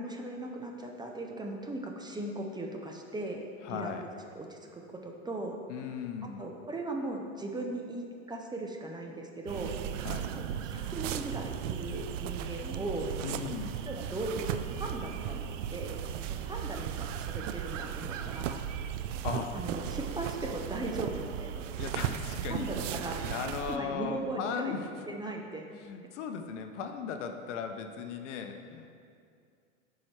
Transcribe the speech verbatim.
喋れなくなっちゃったっていう時はもうとにかく深呼吸とかしてリラックスして落ち着くことと、うーあとん。これはもう自分に言い聞かせるしかないんですけど、そのひゃくにんぐらいいる人間を、うん。例えば動物、パンダとかって私パンダに向かって喋ってるんだと思ったら、ああ、の失敗しても大丈夫って、いや、確かパンダだに。からあ今日本のー、語は理パ解しン、てないって。そうですね、パンダだったら別にね、